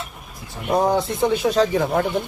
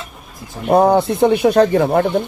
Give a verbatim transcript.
ছিচল্লিশশো ষাট গ্রাম, আটা দেন।